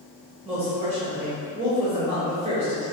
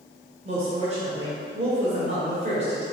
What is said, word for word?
Most fortunately, Wolfe was among the first